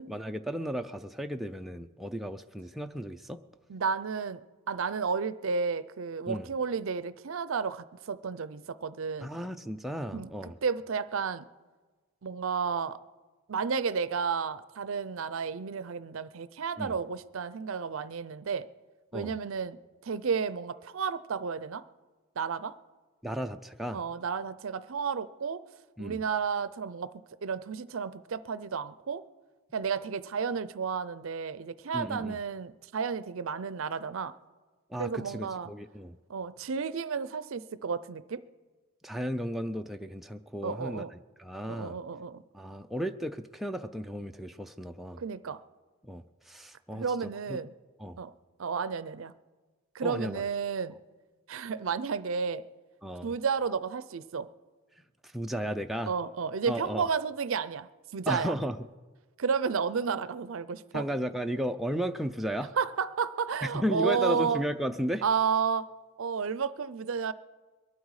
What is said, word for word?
만약에 다른 나라 가서 살게 되면은 어디 가고 싶은지 생각한 적 있어? 나는, 아, 나는 어릴 때 그 워킹 응. 홀리데이를 캐나다로 갔었던 적이 있었거든. 아, 진짜? 음, 어. 그때부터 약간 뭔가 만약에 내가 다른 나라에 이민을 가게 된다면 되게 캐나다로 응. 오고 싶다는 생각을 많이 했는데 어. 왜냐면은 되게 뭔가 평화롭다고 해야 되나? 나라가? 나라 자체가? 어, 나라 자체가 평화롭고 응. 우리나라처럼 뭔가 복, 이런 도시처럼 복잡하지도 않고 그냥 내가 되게 자연을 좋아하는데 이제 응, 응, 응. 캐나다는 자연이 되게 많은 나라잖아. 아, 그래서 그치, 그치. 뭔가 거기, 어. 어, 즐기면서 살 수 있을 것 같은 느낌? 자연 경관도 되게 어, 괜찮고 하는 어, 어. 어, 어, 나라니까. 어, 어. 아, 어릴 때 그 캐나다 갔던 경험이 되게 좋았었나 봐. 그니까. 어. 어, 진짜. 그- 그러면은 어, 어. 어, 아니, 아니, 아니야. 어, 아니야, 말해. 그러면은 만약에 어. 부자로 너가 살 수 있어. 부자야, 어, 내가? 어, 이제 어, 평범한 어. 소득이 아니야. 부자야. 그러면 어느 나라 가서 살고 잠깐, 싶어? 잠깐. 이거 얼만큼 부자야? 이거에 따라 좀 중요할 것 어, 같은데? 아, 어, 얼마큼 부자냐?